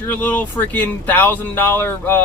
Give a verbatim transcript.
your little freaking thousand dollar uh